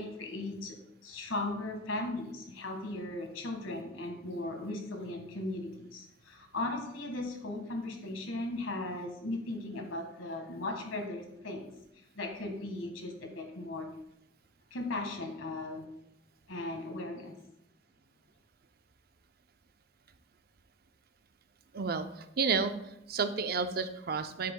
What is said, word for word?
It creates stronger families, healthier children, and more resilient communities. Honestly, this whole conversation has me thinking about the much better things that could be just a bit more compassion of and awareness. Well, you know, something else that crossed my